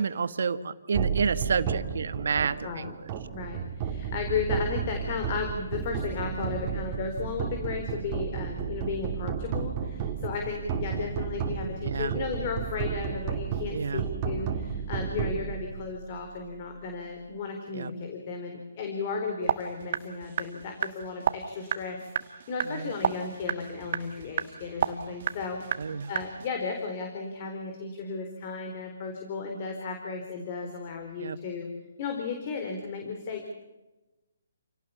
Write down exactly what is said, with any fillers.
and also uh, in in a subject, you know, math or Right, English. right. I agree with that. I think that kind of, I, the first thing I thought of, it kind of goes along with the grades would be, uh, you know, being approachable. So I think, yeah, definitely if you have a teacher, Yeah, you know, that you're afraid of and that you can't yeah, see you, um, you know, you're going to be closed off and you're not going to want to yep, communicate with them, and, and you are going to be afraid of messing up, and that puts a lot of extra stress, you know, especially right. on a young kid, like an elementary age kid or something. So, Oh, uh, yeah, definitely. I think having a teacher who is kind and approachable and does have grace and does allow you yep. to, you know, be a kid and to make mistakes